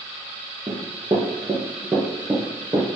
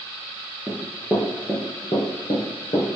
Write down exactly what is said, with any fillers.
(no speech)